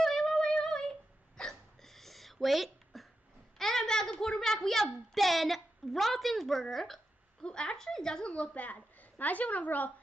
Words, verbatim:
Wait. And I'm back at quarterback. We have Ben Roethlisberger, who actually doesn't look bad. ninety-seven overall.